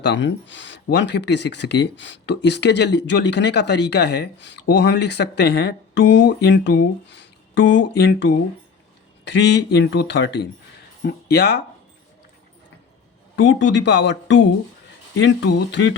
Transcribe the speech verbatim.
हूँ one fifty six की, तो इसके जो जो लिखने का तरीका है वो हम लिख सकते हैं two into two into three into thirteen, या to to the power two into three